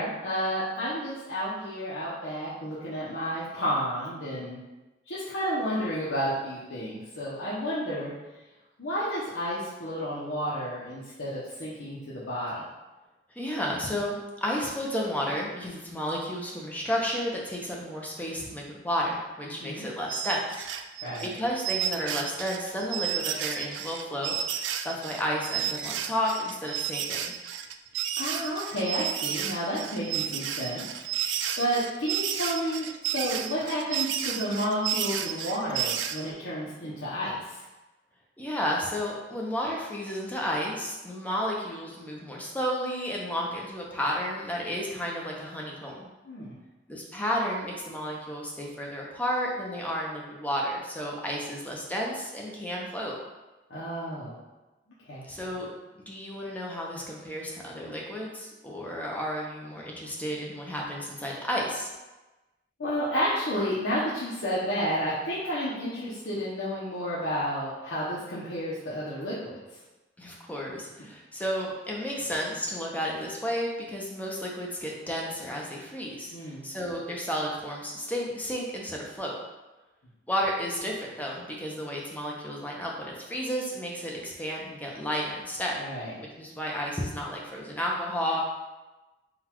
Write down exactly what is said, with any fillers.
Uh, I'm just out here, out back, looking at my pond and just kind of wondering about a few things. So I wondered, why does ice float on water instead of sinking to the bottom? Yeah, so ice floats on water because its molecules form a structure that takes up more space than liquid water, which makes it less dense. Right. Because things that are less dense than the liquid that they're in will float, that's why ice ends up on top instead of sinking. Oh, okay, I see. Now that's making some sense. But can you tell me, so what happens to the molecules in water when it turns into ice? Yeah, so when water freezes into ice, the molecules move more slowly and lock into a pattern that is kind of like a honeycomb. Hmm. This pattern makes the molecules stay further apart than they are in liquid water, so ice is less dense and can float. Oh, okay. So, do you want to know how this compares to other liquids, or are you more interested in what happens inside the ice? Well, actually, now that you said that, I think I'm interested in knowing more about how this compares to other liquids. Of course. So, it makes sense to look at it this way because most liquids get denser as they freeze, Hmm. so their solid forms sink, sink instead of float. Water is different though, because the way its molecules line up when it freezes makes it expand and get lighter instead, Right. which is why ice is not like frozen alcohol.